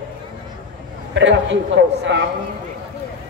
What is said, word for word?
ព្រះភិក្ខុសង្ឃ